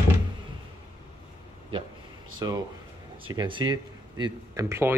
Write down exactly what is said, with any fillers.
Yeah, so as you can see, it employs